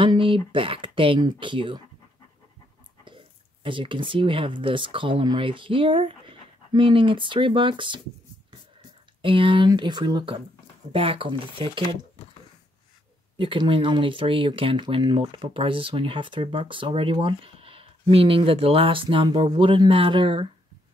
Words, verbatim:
Money back. Thank you. As you can see, we have this column right here, meaning it's three bucks. And if we look back on the ticket, you can win only three. You can't win multiple prizes when you have three bucks already won. Meaning that the last number wouldn't matter